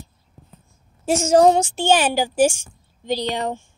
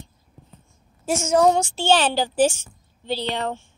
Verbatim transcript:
This is almost the end of this video.